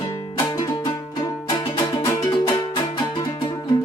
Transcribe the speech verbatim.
(no speech)